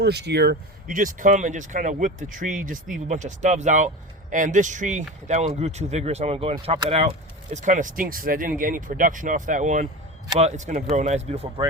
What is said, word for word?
First year, you just come and just kind of whip the tree, just leave a bunch of stubs out. And this tree, that one grew too vigorous. I'm gonna go ahead and chop that out. It kind of stinks because I didn't get any production off that one, but it's gonna grow a nice, beautiful branch.